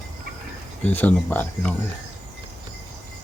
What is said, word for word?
เป็นสนุกบาทพี่น้อง